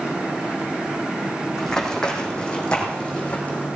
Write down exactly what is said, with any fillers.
(no speech)